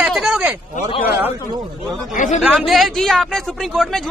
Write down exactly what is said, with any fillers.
ऐसे करोगे? रामदेव जी आपने सुप्रीम कोर्ट में